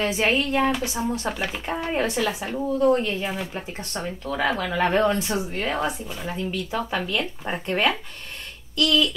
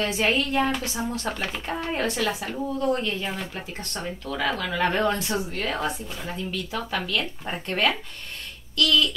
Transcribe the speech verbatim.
Desde ahí ya empezamos a platicar y a veces la saludo y ella me platica sus aventuras. Bueno, la veo en sus videos y bueno, las invito también para que vean. Y